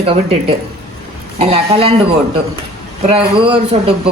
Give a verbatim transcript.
விட்டுட்டு நல்லா கலந்து போட்டு பிறகு ஒரு சொட்டு உப்பு